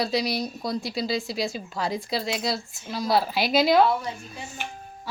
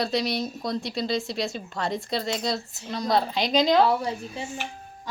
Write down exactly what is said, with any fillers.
करते मी कोणती पण रेसिपी अशी भारीच करते एक नंबर आहे का नाही हो? पावभाजी कर ना.